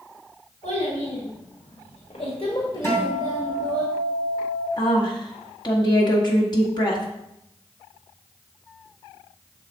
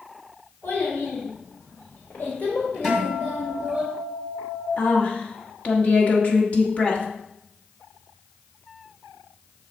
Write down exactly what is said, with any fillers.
Hola, miren. Estamos presentando... Ah, Don Diego drew a deep breath.